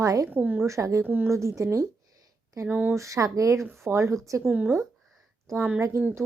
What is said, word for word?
হয় কুমড়ো শাকে কুমড়ো দিতে নেই, কেন শাকের ফল হচ্ছে কুমড়ো। তো আমরা কিন্তু